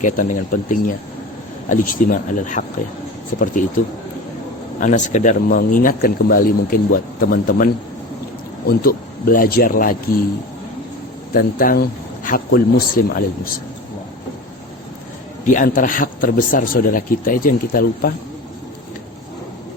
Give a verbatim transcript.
kaitan dengan pentingnya al-ijtima' alal haqq ya. Seperti itu. Ana sekedar mengingatkan kembali mungkin buat teman-teman untuk belajar lagi tentang hakul muslim alal muslim. Di antara hak terbesar saudara kita itu yang kita lupa,